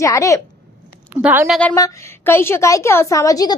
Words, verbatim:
જ્યારે ભાવનગરમાં કહી શકાય કે અસામાજિક